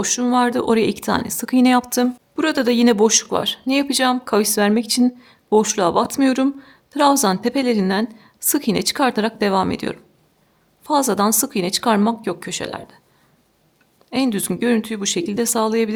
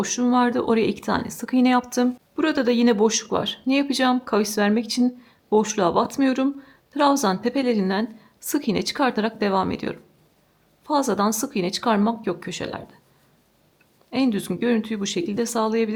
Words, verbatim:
boşluğum vardı. Oraya iki tane sık iğne yaptım. Burada da yine boşluk var. Ne yapacağım? Kavis vermek için boşluğa batmıyorum. Trabzan tepelerinden sık iğne çıkartarak devam ediyorum. Fazladan sık iğne çıkarmak yok köşelerde. En düzgün görüntüyü bu şekilde sağlayabilirim.